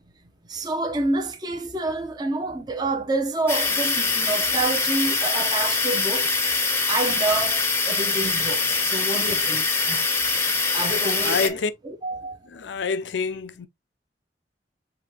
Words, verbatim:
So in this case, uh, you know, th- uh, there's a this nostalgia uh, attached to books. I love reading books. So what do you think? Are they I think overrated? I think